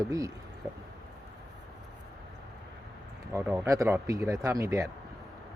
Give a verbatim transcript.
บี้ครับออกดอกได้ตลอดปีเลยถ้ามีแดด